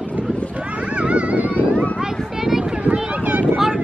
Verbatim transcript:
I said I can